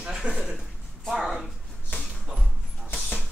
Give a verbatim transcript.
八二。